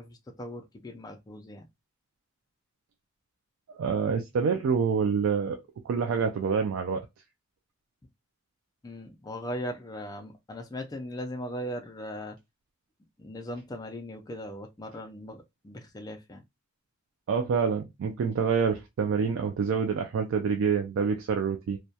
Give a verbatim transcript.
مفيش تطور كبير ملحوظ يعني. آه، استمر وال... وكل حاجة هتتغير مع الوقت. مم. واغير آه، انا سمعت ان لازم اغير آه، نظام تماريني وكده واتمرن مغ- باختلاف يعني. اه فعلا، ممكن تغير في التمارين أو تزود الأحمال تدريجيا، ده بيكسر الروتين.